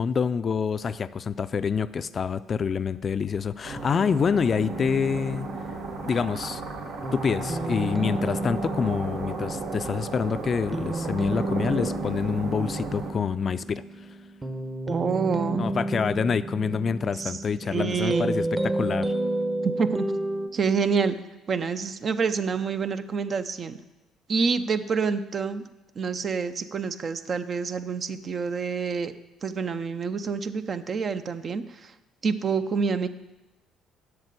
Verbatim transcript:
mondongos, ajiaco santafereño que estaba terriblemente delicioso. Ah, y bueno, y ahí te, digamos, tú pides y mientras tanto, como mientras te estás esperando a que les envíen la comida, les ponen un bolsito con maíz pira. Oh, Como para que vayan ahí comiendo mientras tanto y charlando. Eso me pareció sí. espectacular. Qué genial. Bueno, es- me parece una muy buena recomendación. Y de pronto, no sé si conozcas tal vez algún sitio de, pues bueno, a mí me gusta mucho el picante y a él también, tipo comida mexicana.